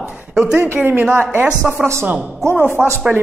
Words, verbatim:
Eu tenho que eliminar essa fração. Como eu faço para eliminar?